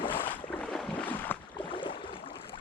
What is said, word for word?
(no speech)